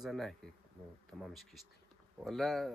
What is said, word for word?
زناكي تمام مش كشتي ولا